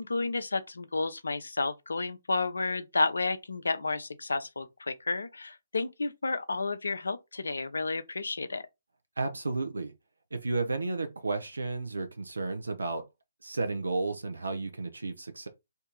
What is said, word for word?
I'm going to set some goals myself going forward. That way I can get more successful quicker. Thank you for all of your help today. I really appreciate it. Absolutely. If you have any other questions or concerns about setting goals and how you can achieve success